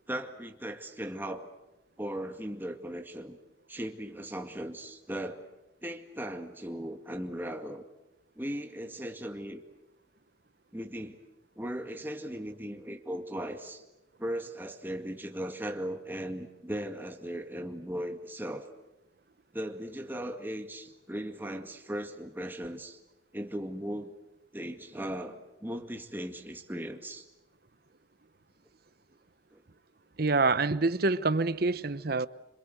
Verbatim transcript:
That pretext can help or hinder connection, shaping assumptions that take time to unravel. We essentially meeting, we're essentially meeting people twice. First as their digital shadow and then as their embodied self. The digital age redefines first impressions into multi-stage, uh, multi-stage experience. Yeah, and digital communications have